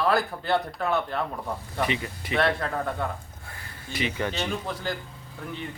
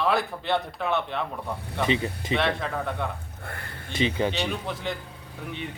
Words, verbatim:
ਨਾਲ ਹੀ ਖੱਬਿਆ ਥਿੱਟਾਂ ਵਾਲਾ ਪਿਆ ਮੁੜਦਾ। ਠੀਕ ਹੈ ਠੀਕ ਹੈ, ਬੈਕ ਸਾਈਡ ਸਾਡਾ ਘਰ। ਠੀਕ ਹੈ ਜੀ। ਇਹਨੂੰ ਪੁੱਛ ਲੈ ਰਣਜੀਤ